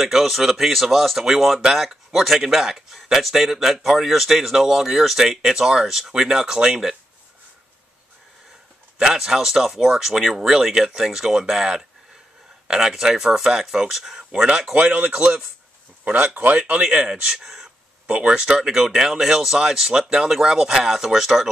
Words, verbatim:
that goes for the piece of us that we want back, we're taking back. That state, that part of your state is no longer your state. It's ours. We've now claimed it. That's how stuff works when you really get things going bad. And I can tell you for a fact, folks, we're not quite on the cliff. We're not quite on the edge. But we're starting to go down the hillside, slip down the gravel path, and we're starting to